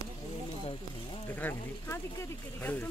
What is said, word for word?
दिख रहा है? हाँ दिख गया दिख गया।